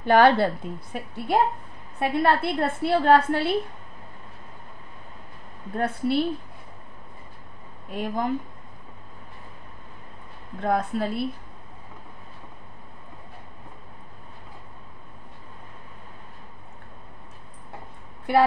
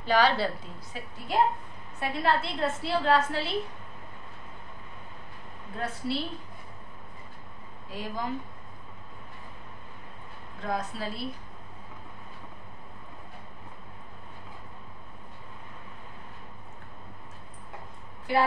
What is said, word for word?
लाल ग्रंथि, ठीक है। सेकंड आती है ग्रसनी और ग्रास नली, ग्रसनी एवं ग्रास नली, फिर